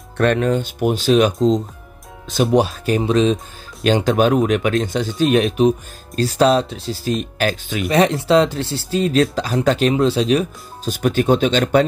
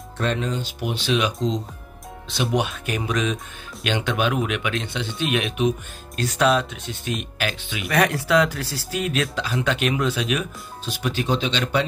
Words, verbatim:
kerana sponsor aku sebuah kamera yang terbaru daripada Insta360, iaitu Insta three sixty X three. Pihak Insta three sixty dia tak hantar kamera saja. So seperti kau tengok kat depan